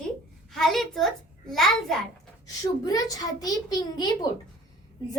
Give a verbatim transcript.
हाले चोच लाल जाड, शुभ्र छाती पिंगे पोट,